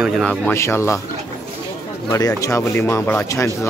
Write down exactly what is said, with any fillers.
जनाब माशाल्लाह बड़े अच्छा वलीमा, बड़ा अच्छा इंतज़ाम।